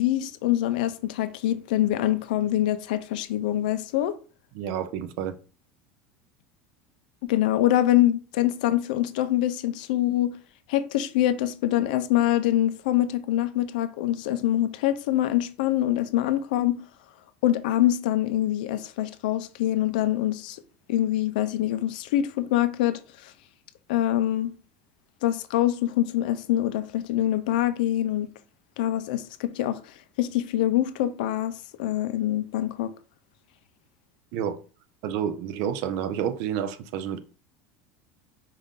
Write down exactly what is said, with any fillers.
wie es uns am ersten Tag geht, wenn wir ankommen, wegen der Zeitverschiebung, weißt du? Ja, auf jeden Fall. Genau, oder wenn wenn es dann für uns doch ein bisschen zu hektisch wird, dass wir dann erstmal den Vormittag und Nachmittag uns erstmal im Hotelzimmer entspannen und erstmal ankommen und abends dann irgendwie erst vielleicht rausgehen und dann uns irgendwie, weiß ich nicht, auf dem Streetfood Market ähm, was raussuchen zum Essen oder vielleicht in irgendeine Bar gehen und da was essen. Es gibt ja auch richtig viele Rooftop-Bars äh, in Bangkok. Ja, also würde ich auch sagen, da habe ich auch gesehen, auf jeden Fall so eine